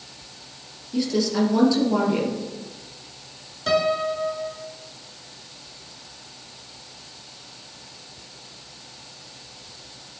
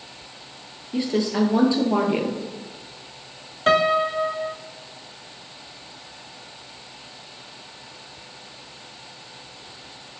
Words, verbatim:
Eustace, I want to warn you.